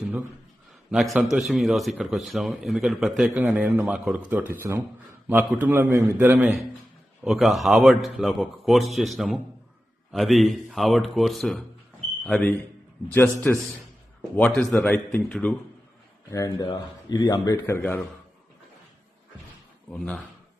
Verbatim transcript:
నాకు సంతోషం ఈరోజు ఇక్కడికి వచ్చినాము. ఎందుకంటే ప్రత్యేకంగా నేను మా కొడుకుతోటి ఇచ్చినాము. మా కుటుంబంలో మేము ఇద్దరమే ఒక హార్వర్డ్లో ఒక కోర్స్ చేసినాము. అది హార్వర్డ్ కోర్సు, అది justice what is the right thing to do. And ఇది అంబేద్కర్ గారు ఉన్న